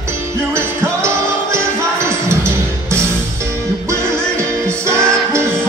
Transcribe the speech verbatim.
You is cold as ice. You're willing to sacrifice.